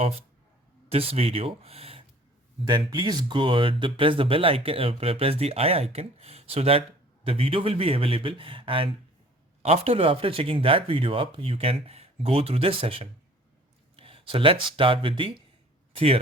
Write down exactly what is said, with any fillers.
of this video, then please go the, press the bell icon, uh, press the I icon, so that the video will be available, and after after checking that video up, you can go through this session. So let's start with the theorem.